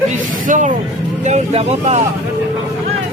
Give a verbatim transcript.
বিশ্ব দেবতা